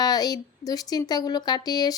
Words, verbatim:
এই দুশ্চিন্তাগুলো কাটিয়ে